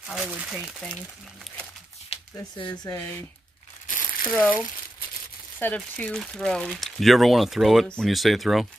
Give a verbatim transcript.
Hollywood paint thing. This is a throw, set of two throws. Do you ever want to throw it when you say throw?